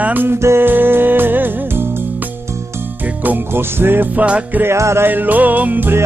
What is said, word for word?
que con Josefa creara el hombre.